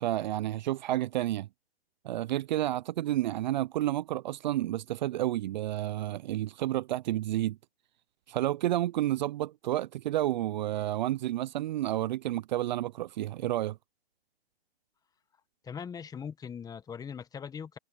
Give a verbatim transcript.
فيعني هاشوف حاجة تانية. آآ غير كده أعتقد إن يعني أنا كل ما أقرأ أصلًا باستفاد أوي، ب الخبرة بتاعتي بتزيد. فلو كده ممكن نضبّط وقت كده و وأنزل مثلًا أورّيك المكتبة اللي أنا باقرأ فيها، إيه رأيك؟ تمام ماشي، ممكن توريني المكتبة دي وك